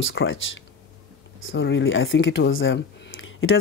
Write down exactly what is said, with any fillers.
scratch. So really, I think it was um,